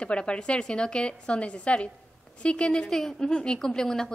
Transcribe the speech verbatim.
por aparecer, sino que son necesarios. Sí que en este uh-huh, y cumplen una función.